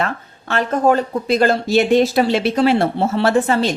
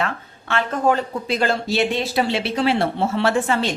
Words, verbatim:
alcohol കുപ്പികളും യഥേഷ്ടം ലഭിക്കുമെന്നും മുഹമ്മദ് സമീൽ